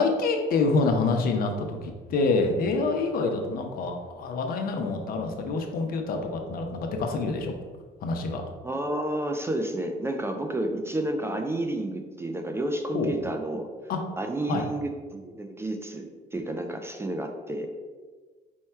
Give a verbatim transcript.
アイティー っていう風な話になった時って、エーアイ 以外だとなんか話題になるものってあるんですか？量子コンピューターとかってなるとなんかでかすぎるでしょ話が。ああ、そうですね。なんか僕、一応なんかアニーリングっていうなんか量子コンピューターのあ、アニーリングっはていうなんか技術っていうかなんかそういうのがあって、